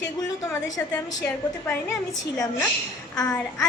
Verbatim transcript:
সেগুলো তোমাদের সাথে আমি শেয়ার করতে পারিনি, আমি ছিলাম না। আর